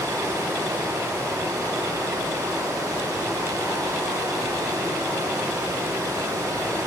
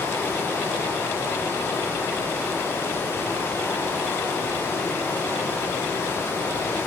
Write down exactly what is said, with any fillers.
(no speech)